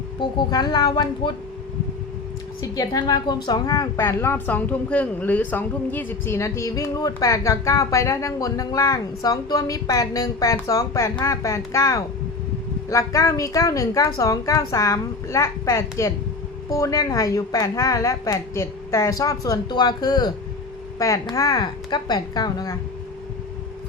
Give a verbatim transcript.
ปูคูขันลาววันพุธสิบเจ็ดธันวาคมสองห้าแปดรอบสองทุ่มครึ่งหรือสองทุ่มยี่สิบสี่นาทีวิ่งรูดแปดกับเก้าไปได้ทั้งบนทั้งล่างสองตัวมีแปดหนึ่ง แปดสอง แปดห้า แปดเก้าหลักเก้ามีเก้าหนึ่ง เก้าสอง เก้าสามและแปดเจ็ดปูเน่นหายอยู่แปดห้าและแปดเจ็ดแต่ชอบส่วนตัวคือแปดห้ากับแปดเก้านะคะ